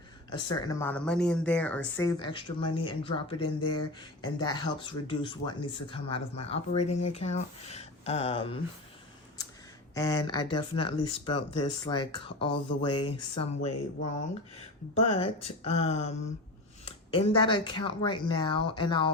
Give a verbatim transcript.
a certain amount of money in there or save extra money and drop it in there, and that helps reduce what needs to come out of my operating account. Um, and I definitely spelt this like all the way, some way wrong, but um, in that account right now, and I'll